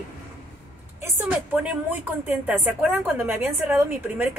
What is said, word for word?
Eso me pone muy contenta. ¿Se acuerdan cuando me habían cerrado mi primer